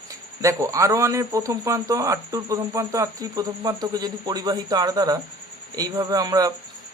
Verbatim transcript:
দেখো আর ওয়ানের প্রথম প্রান্ত, আর টুর প্রথম প্রান্ত, আর থ্রি প্রথম প্রান্তকে যদি পরিবাহিত আর দ্বারা এইভাবে আমরা